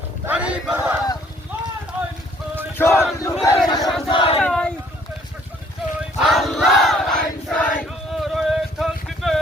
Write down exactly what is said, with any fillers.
আল্লাহ